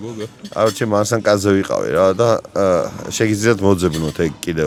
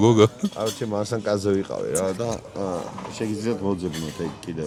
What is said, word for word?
გოგო. არ ვიცი, მან სან კაზე ვიყავი რა და შეგიძლიათ მოძებნოთ ეგ კიდევ.